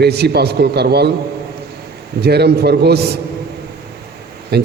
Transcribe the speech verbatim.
grasserie pascal Karwal, Jairam फर्गोस